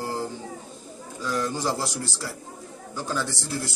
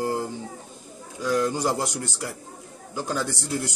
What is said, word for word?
euh, euh, nous avoir sur le Skype. Donc on a décidé de